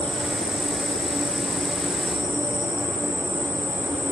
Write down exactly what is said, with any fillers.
(no speech)